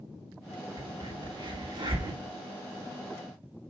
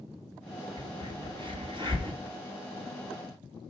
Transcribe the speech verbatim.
(no speech)